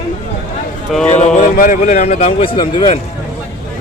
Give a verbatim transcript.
তো বলেন মারে বলেন, আমরা দাম কইছিলাম দিবেন?